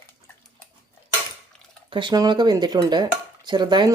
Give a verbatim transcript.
കഷ്ണങ്ങളൊക്കെ വെന്തിട്ടുണ്ട്. ചെറുതായി